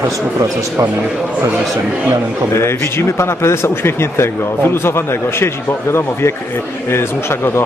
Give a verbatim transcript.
Współpracę z panem prezesem Janem Kobylewskim. Widzimy pana prezesa uśmiechniętego, wyluzowanego, siedzi, bo wiadomo, wiek zmusza go do